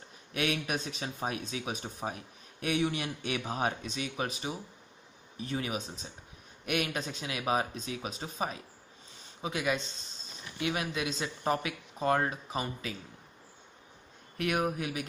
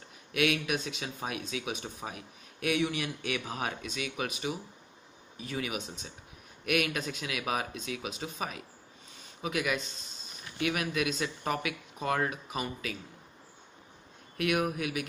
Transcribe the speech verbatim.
A intersection phi is equals to phi. A union A bar is equals to universal set. A intersection A bar is equals to phi. Okay guys, even there is a topic called counting. Here he'll be